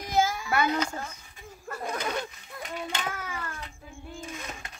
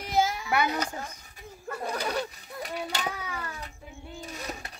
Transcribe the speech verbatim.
Vamos a...